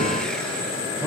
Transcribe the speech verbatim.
(no speech)